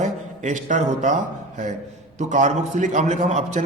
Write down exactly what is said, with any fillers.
है, एस्टर होता है। तो कार्बोक्सिलिक अम्ल का हम अपचन